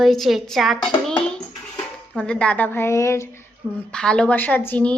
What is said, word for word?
হয়েছে চাটনি, তোমাদের দাদা ভাইয়ের ভালোবাসার জিনিস।